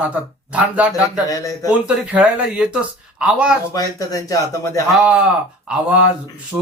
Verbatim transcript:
आता धान धान धान कोणतरी खेळायला येतच, आवाज मोबाईल तर त्यांच्या हातामध्ये, हा आवाज